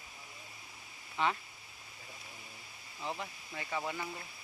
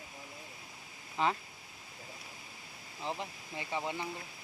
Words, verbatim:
Ha? Oo ba? May kawanang ba?